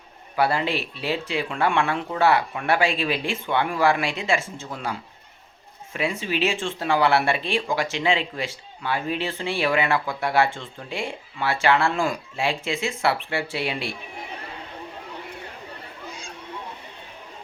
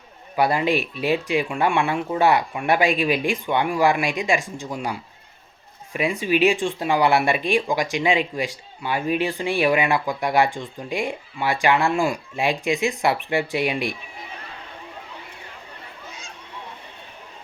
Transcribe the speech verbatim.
పదండి, లేట్ చేయకుండా మనం కూడా కొండపైకి వెళ్ళి స్వామివారిని అయితే దర్శించుకుందాం. ఫ్రెండ్స్, వీడియో చూస్తున్న వాళ్ళందరికీ ఒక చిన్న రిక్వెస్ట్, మా వీడియోస్ని ఎవరైనా కొత్తగా చూస్తుంటే మా ఛానల్ను లైక్ చేసి సబ్స్క్రైబ్ చేయండి.